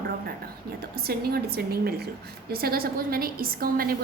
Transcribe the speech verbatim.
Order of data, या तो ascending और डिसेंडिंग में लिख लो। जैसे अगर सपोज मैंने इसका मैंने